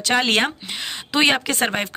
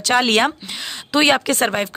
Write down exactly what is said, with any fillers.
बचा लिया तो ये आपके सर्वाइव